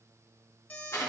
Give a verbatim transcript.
(no speech)